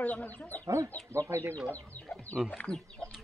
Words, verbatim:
ह बफाइदिएको हो